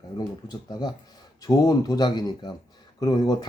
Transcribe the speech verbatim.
이런 거 붙였다가 좋은 도자기니까. 그리고 이거